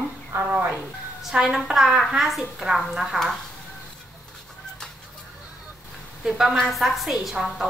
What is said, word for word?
อร่อยใช้น้ำปลาห้าสิบกรัมนะคะหรือประมาณสักสี่ช้อนโต๊ะ